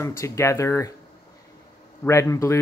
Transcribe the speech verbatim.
together, red and blue.